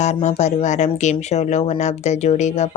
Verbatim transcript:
star మా పరివారం game షోలో వన్ ఆఫ్ ద జోడీగా